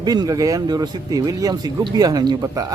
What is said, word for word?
Bin Cagayan de Oro City, William Sigubia ng New Bataan.